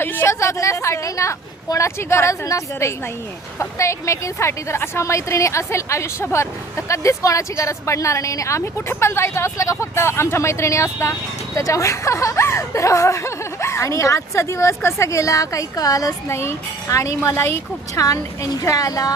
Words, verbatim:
आयुष्य जगण्यासाठी ना कोणाची गरज नसते, फक्त एकमेकींसाठी. जर अशा मैत्रिणी असेल आयुष्यभर तर कधीच कोणाची गरज पडणार नाही. आणि आम्ही कुठे पण जायचं असलं का फक्त आमच्या मैत्रिणी असतात त्याच्यामुळे. आणि आजचा दिवस कसा गेला काही कळालंच नाही आणि मलाही खूप छान एन्जॉय आला.